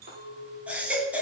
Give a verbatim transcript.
(no speech)